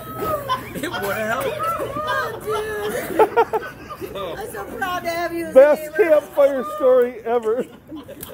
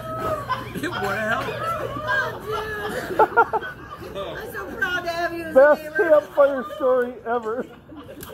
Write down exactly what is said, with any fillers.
It would have helped. Oh, dude. I'm so proud to have you as a neighbor. Best campfire story ever.